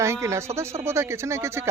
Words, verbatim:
କାହିଁକି ନା ସଦା ସର୍ବଦା କିଛି ନା କିଛି